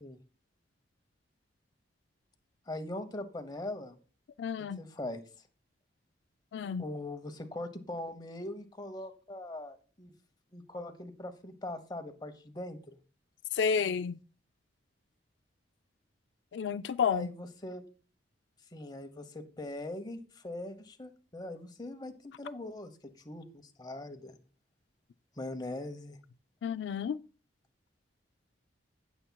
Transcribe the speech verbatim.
Sim. Aí outra panela, o que que você Hum, faz? hum. O, você corta o pão ao meio e coloca e, e coloca ele para fritar, sabe? A parte de dentro. Sei. Muito Aí bom. você, sim, aí você pega e fecha, né? Aí você vai temperar o gosto, ketchup, mostarda, maionese. Uhum.